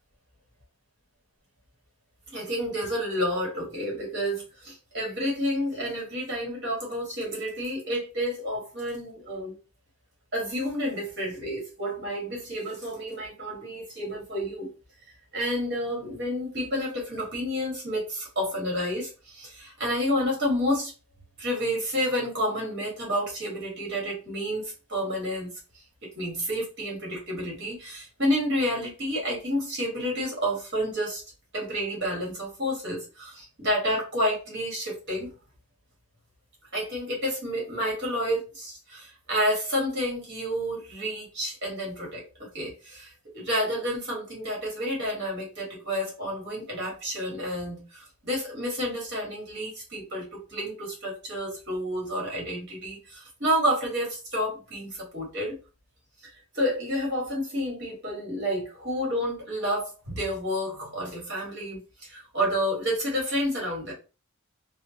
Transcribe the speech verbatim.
I think there's a lot, okay, because everything and every time we talk about stability, it is often um, assumed in different ways. What might be stable for me might not be stable for you. And uh, when people have different opinions, myths often arise. And I think one of the most pervasive and common myth about stability that it means permanence, it means safety and predictability. When in reality, I think stability is often just temporary balance of forces that are quietly shifting. I think it is my- mythologized as something you reach and then protect, okay, rather than something that is very dynamic that requires ongoing adaptation. And this misunderstanding leads people to cling to structures, roles, or identity long after they have stopped being supported. So you have often seen people like who don't love their work or their family or the let's say the friends around them,